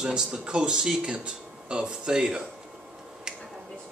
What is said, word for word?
represents the cosecant of theta.